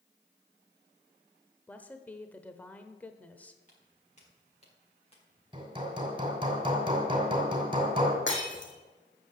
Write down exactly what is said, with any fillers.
Blessed be the divine goodness.